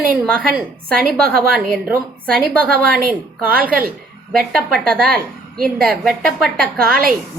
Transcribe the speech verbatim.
சூரியனின் மகன் சனி பகவான் என்றும் சனி பகவானின் கால்கள் வெட்டப்பட்டதால் இந்த வெட்டப்பட்ட காலை